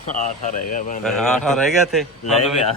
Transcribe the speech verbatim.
ਆਠਾ ਰਹਿ ਗਿਆ ਬੰਦਾ ਆਠਾ ਰਹਿ ਗਿਆ ਇੱਥੇ ਲੈ ਗਿਆ